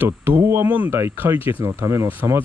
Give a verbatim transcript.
と童話問題解決のためのさま